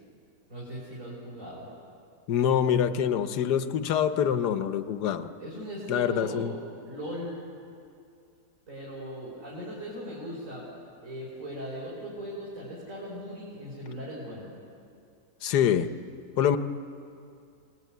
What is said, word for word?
No sé si lo has jugado. No, mira que no. Sí lo he escuchado, pero no, no lo he jugado. Es un La verdad, es estilo un... LOL, pero al menos de eso me gusta. Eh, fuera de otros juegos, tal vez Call of Duty en celular es bueno. Sí. Por lo